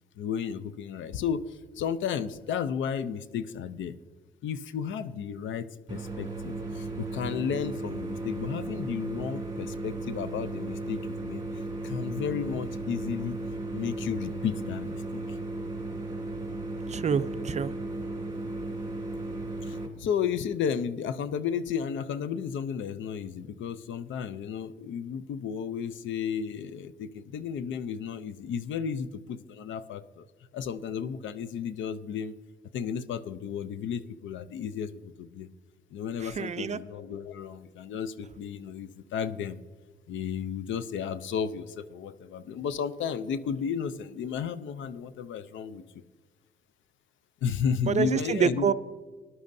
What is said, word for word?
the way you're cooking rice. So sometimes that's why mistakes are there. If you have the right perspective, you can learn from the mistake, but having the wrong perspective about the mistake you've made can very much easily make you repeat that mistake. True, true. So you see them the accountability, and accountability is something that is not easy because sometimes you know you- people always say uh, taking taking the blame is not easy. It's very easy to put it on other factors. And sometimes the people can easily just blame. I think in this part of the world, the village people are the easiest people to blame. You know, whenever something you is know, not going wrong, you can just quickly, you know, if you tag them, you just say absolve yourself or whatever. But sometimes they could be innocent. They might have no hand in whatever is wrong with you. but They there's this may, thing they yeah, call